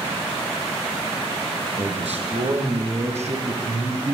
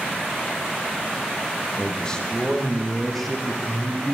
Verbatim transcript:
Focus four, more, shift the